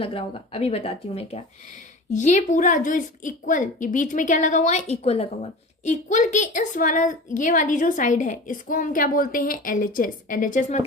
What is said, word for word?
लग रहा होगा, अभी बताती हूँ मैं क्या। ये पूरा जो इस इक्वल, ये बीच में क्या लगा हुआ है, इक्वल लगा हुआ है। इक्वल के इस वाला, ये वाली जो साइड है, इसको हम क्या बोलते हैं, L H S. L H S मतलब